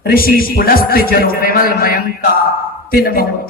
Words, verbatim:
ऋषि पुलस्त जरो विमल मयंका तिन